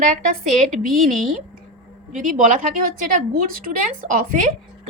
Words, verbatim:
একটা set B নেই, যদি বলা থাকে হচ্ছে এটা গুড স্টুডেন্টস অফ এ